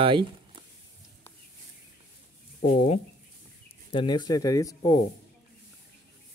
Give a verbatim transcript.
I, O, the next letter is O.